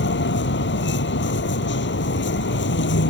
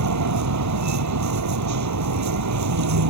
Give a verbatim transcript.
(no speech)